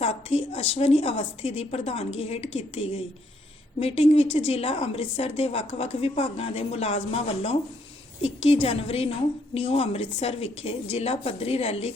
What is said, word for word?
ਸਾਥੀ ਅਸ਼ਵਨੀ ਅਵਸਥੀ ਦੀ ਪ੍ਰਧਾਨਗੀ ਹੇਠ ਕੀਤੀ ਗਈ। ਮੀਟਿੰਗ ਵਿੱਚ ਜ਼ਿਲ੍ਹਾ ਅੰਮ੍ਰਿਤਸਰ ਦੇ ਵੱਖ-ਵੱਖ ਵਿਭਾਗਾਂ ਦੇ ਮੁਲਾਜ਼ਮਾਂ ਵੱਲੋਂ ਇੱਕੀ ਜਨਵਰੀ ਨੂੰ ਨਿਊ ਅੰਮ੍ਰਿਤਸਰ ਵਿਖੇ ਜ਼ਿਲ੍ਹਾ ਪੱਧਰੀ ਰੈਲੀ